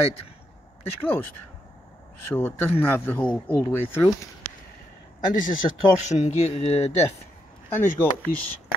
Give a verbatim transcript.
is closed, so it doesn't have the hole all the way through. And this is a torsion gear, uh, depth, and it's got these